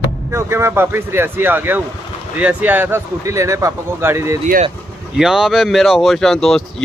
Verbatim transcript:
Okay मैं वापिस रियासी आ गया हूँ। रियासी आया था स्कूटी लेने, पापा को गाड़ी दे दी है। यहाँ पे मेरा होस्ट है दोस्त